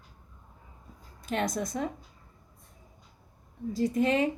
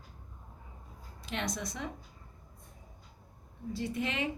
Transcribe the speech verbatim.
हे असं असं जिथे